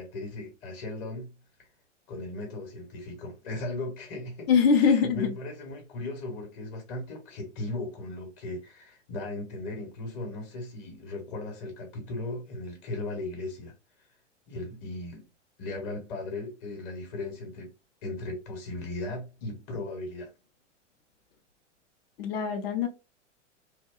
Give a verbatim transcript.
caracteriza a Sheldon con el método científico. Es algo que me parece muy curioso porque es bastante objetivo con lo que da a entender. Incluso no sé si recuerdas el capítulo en el que él va a la iglesia y, el- y le habla al padre eh, la diferencia entre, entre posibilidad y probabilidad. La verdad no,